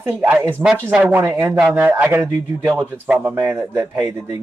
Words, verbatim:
think I, as much as I want to end on that, I got to do due diligence by my man that, that paid the ding.